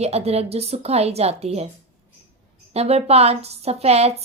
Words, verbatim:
ये अदरक जो सुखाई जाती है। नंबर पाँच, सफ़ेद